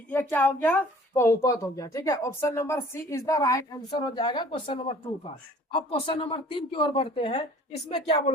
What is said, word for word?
ये क्या हो गया, बहुपद हो गया। ठीक है, option number C is the right answer हो जाएगा क्वेश्चन नंबर टू का। अब क्वेश्चन नंबर तीन की ओर बढ़ते हैं। इसमें क्या बोला